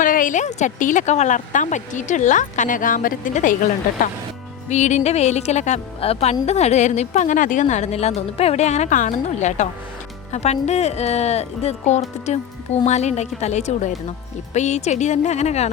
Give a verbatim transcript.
നമ്മുടെ കയ്യിൽ ചട്ടിയിലൊക്കെ വളർത്താൻ പറ്റിയിട്ടുള്ള കനകാമ്പരത്തിൻ്റെ തൈകളുണ്ട് കേട്ടോ. വീടിൻ്റെ വേലിക്കലൊക്കെ പണ്ട് നടുമായിരുന്നു, ഇപ്പം അങ്ങനെ അധികം നടുന്നില്ല എന്ന് തോന്നുന്നു. ഇപ്പം എവിടെ അങ്ങനെ കാണുന്നില്ല കേട്ടോ. പണ്ട് ഇത് കോർത്തിട്ട് പൂമാല ഉണ്ടാക്കി തലയിൽ ചൂടുമായിരുന്നു. ഇപ്പം ഈ ചെടി തന്നെ അങ്ങനെ കാണാം.